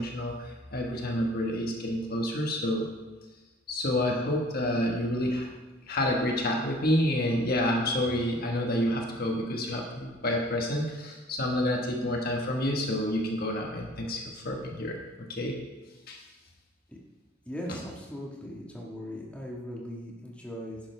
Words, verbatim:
every time my birthday is getting closer. So so I hope that you really had a great chat with me, and yeah, I'm sorry, I know that you have to go because you have to buy a present, so I'm not gonna take more time from you, so you can go now, and thanks for being here. Okay. Yes, absolutely. Don't worry. I really enjoyed